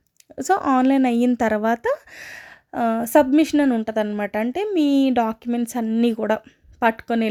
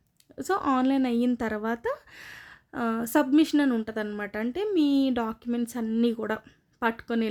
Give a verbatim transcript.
So, online అయిన తర్వాత ఆహ్, సబ్మిషన్ అని ఉంటదనమాట. అంటే మీ డాక్యుమెంట్స్ అన్నీ కూడా పట్టుకొని